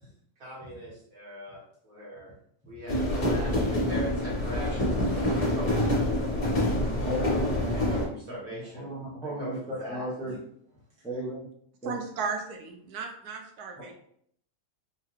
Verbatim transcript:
communist era where we had parents had rations from starvation. From scarcity, not not starving.